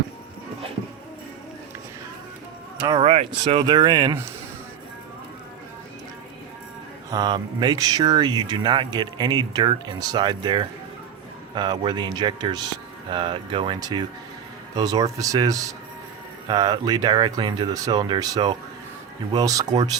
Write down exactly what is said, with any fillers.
Alright, so they're in. Um, make sure you do not get any dirt inside there uh, where the injectors uh, go into. Those orifices uh, lead directly into the cylinders, so you will scorch